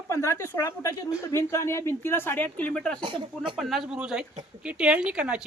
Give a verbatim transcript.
पंधरा ते सोळा फुटाची रुंद भिंत आणि या भिंतीला साडेआठ किलोमीटर असे संपूर्ण पन्नास बुरुज आहेत की टेहळणी कणाची